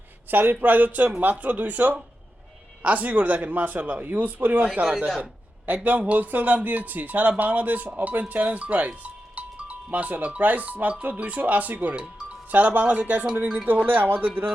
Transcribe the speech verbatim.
শাড়ির প্রাইস হচ্ছে মাত্র দুইশো আশি করে। দেখেন মাশাআল্লাহ ইউজ পরিমাণ কালার, দেখেন একদম হোলসেল দাম দিয়েছি, সারা বাংলাদেশ ওপেন চ্যালেঞ্জ প্রাইস। মাশাআল্লাহ প্রাইস মাত্র দুইশো আশি করে। সারা বাংলাদেশে ক্যাশ অন ডেলিভারি নিতে হলে আমাদের